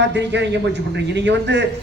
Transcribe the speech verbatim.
திணிக்க நீங்க முயற்சி பண்றீங்க. நீங்க வந்து